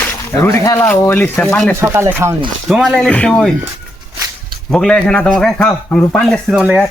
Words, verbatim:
রুটি খেলা ওই পারলে সকালে খাওনি তোমার লেগেছে ওই ভোগ লেগেছে না তোমাকে খাও আমি পারলে তোমার লেগে